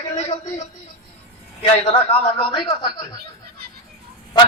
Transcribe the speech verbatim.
क्या इतना काम हम लोग नहीं कर सकते?